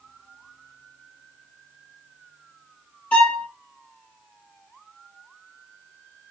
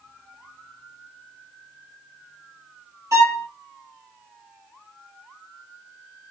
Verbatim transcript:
(no speech)